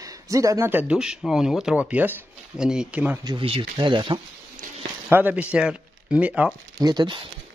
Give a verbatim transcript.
زيد عندنا تاع الدوش ها هو ثلاثة بياس، يعني كيما راكم تشوفوا يجيو ثلاثة. هذا بسعر مئة مئة ألف